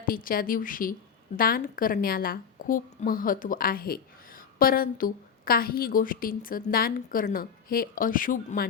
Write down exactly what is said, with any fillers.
तिच्या दिवशी दान करण्याला खूप महत्त्व आहे, परंतु काही गोष्टींचं दान करणं हे अशुभ मान